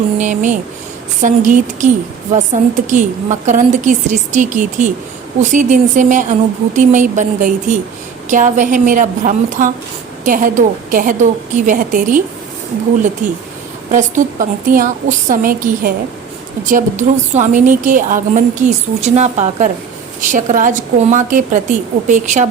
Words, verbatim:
तुमने में संगीत की, वसंत की, मकरंद की सृष्टि की थी, उसी दिन से मैं अनुभूतिमयी बन गई थी। क्या वह मेरा भ्रम था? कह दो कह दो कि वह तेरी भूल थी। प्रस्तुत पंक्तियाँ उस समय की है जब ध्रुव स्वामिनी के आगमन की सूचना पाकर शकराज कोमा के प्रति उपेक्षा